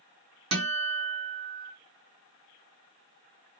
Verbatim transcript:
(no speech)